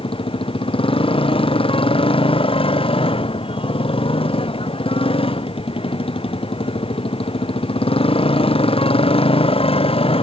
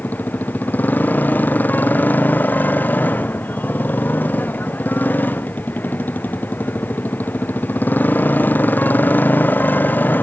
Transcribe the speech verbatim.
(no speech)